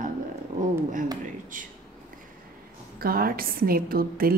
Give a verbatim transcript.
ओ average. Cards ने तो दिल